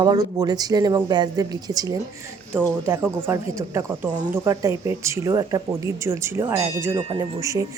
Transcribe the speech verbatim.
আবারও বলেছিলেন এবং ব্যাসদেব লিখেছিলেন। তো দেখো গুফার ভেতরটা কত অন্ধকার টাইপের ছিল, একটা প্রদীপ জ্বলছিল আর একজন ওখানে বসে